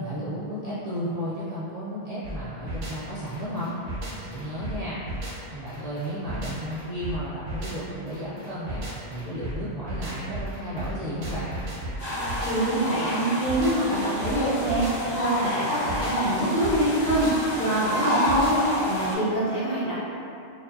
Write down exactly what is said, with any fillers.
Bạn thử uống nước ép tươi thôi chứ không có nước ép mà ở trong chai có sẵn, đúng không? Nhớ nha, bạn ơi, nếu mà bạn đang gym hoặc là tập thể dục để giảm cân này thì cái lượng nước mỗi ngày nó thay đổi gì các bạn? Thì bạn gym hoặc là tập thể dục nè, bạn có thể là uống nước nhanh hơn, là có thể thôi, vì cơ thể hoạt động